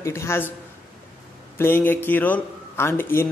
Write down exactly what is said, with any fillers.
it has playing a key role, and in